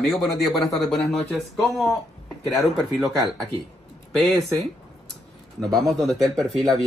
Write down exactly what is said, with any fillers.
Amigos, buenos días, buenas tardes, buenas noches. ¿Cómo crear un perfil local? Aquí, P S, nos vamos donde está el perfil abierto.